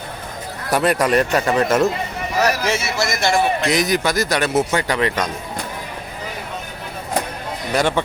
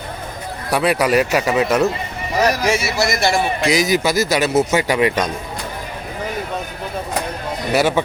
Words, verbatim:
టమాటాలు ఎట్లా టమాటాలు కేజీ పది తడ ముప్పై టమాటాలు. మిరప